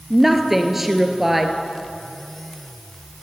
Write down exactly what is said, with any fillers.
"Nothing," she replied.